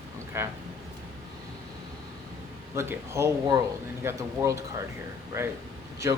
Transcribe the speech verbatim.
Okay. Look at whole world, and you got the world card here, right?